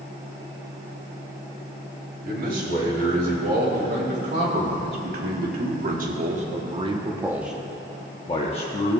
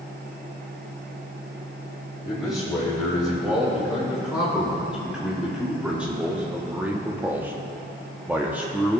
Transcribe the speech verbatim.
In this way, there has evolved a kind of compromise between the two principles of marine propulsion. By a screw